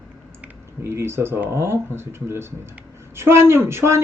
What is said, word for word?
일이 있어서 방송이 좀 늦었습니다. 슈아님, 슈아님